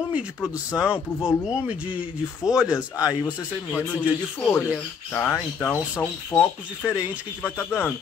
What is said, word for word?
volume de produção, para o volume de, de folhas, aí você semeia no dia de folha, tá? Então são focos diferentes que a gente vai estar dando.